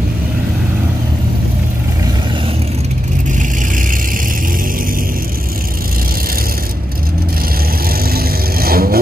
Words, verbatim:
(no speech)